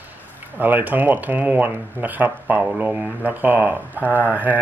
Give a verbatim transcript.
อะไรทั้งหมดทั้งมวลนะครับเป่าลมแล้วก็ผ้าแห้ง